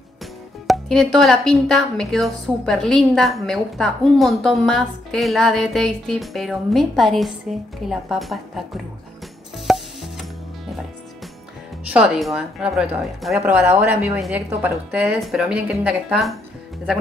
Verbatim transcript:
Tiene toda la pinta, me quedó súper linda, me gusta un montón más que la de Tasty, pero me parece que la papa está cruda. Me parece. Yo digo, ¿eh? No la probé todavía. La voy a probar ahora en vivo y en directo para ustedes, pero miren qué linda que está.